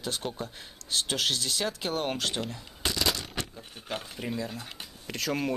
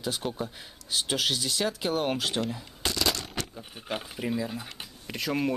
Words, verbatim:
Это сколько? сто шестьдесят килоом, что ли? Как-то так примерно. Причем мой.